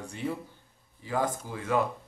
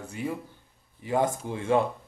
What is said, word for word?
vazio e as coisas, ó.